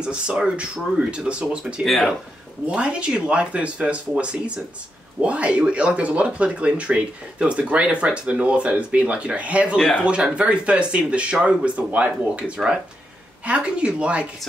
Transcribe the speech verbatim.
are so true to the source material. Yeah. Why did you like those first four seasons? Why? It, like, there was a lot of political intrigue. There was the greater threat to the north that has been, like, you know, heavily yeah. foreshadowed. The very first scene of the show was the White Walkers, right? How can you like